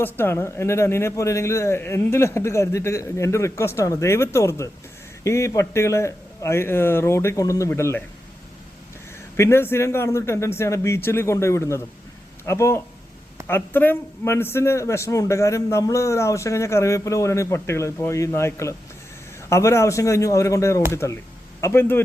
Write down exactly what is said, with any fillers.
റിക്വസ്റ്റാണ്, എൻ്റെ ഒരു അനിയനെ പോലെ അല്ലെങ്കിൽ എന്തെങ്കിലും അത് കരുതിയിട്ട് എൻ്റെ റിക്വസ്റ്റാണ്, ദൈവത്തോർത്ത് ഈ പട്ടികളെ റോഡിൽ കൊണ്ടുവന്ന് വിടല്ലേ. പിന്നെ സ്ഥിരം കാണുന്ന ടെൻഡൻസിയാണ് ബീച്ചിൽ കൊണ്ടുപോയി വിടുന്നതും. അപ്പോൾ അത്രയും മനസ്സിന് വിഷമമുണ്ട്. കാര്യം നമ്മൾ ഒരു ആവശ്യം കഴിഞ്ഞാൽ കറിവേപ്പില പോലെയാണ് ഈ പട്ടികൾ, ഇപ്പോൾ ഈ നായ്ക്കൾ. അവരാവശ്യം കഴിഞ്ഞു അവരെ കൊണ്ടുപോയി റോഡിൽ തള്ളി. അപ്പോൾ എന്ത്